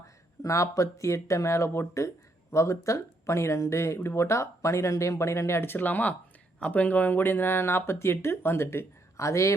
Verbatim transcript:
நாற்பத்தி எட்டை மேலே போட்டு வகுத்தல் பன்னிரெண்டு, இப்படி போட்டால் பன்னிரெண்டையும் பன்னிரெண்டையும் அடிச்சிடலாமா? அப்போ இங்கே கூட இந்த நாற்பத்தி எட்டு வந்துட்டு அதே